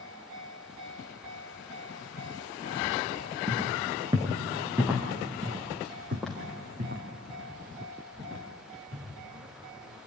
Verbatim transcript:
(no speech)